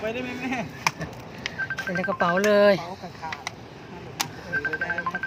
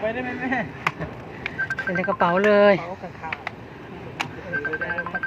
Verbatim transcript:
ไปได้ไหมแม่เป็นในกระเป๋าเลย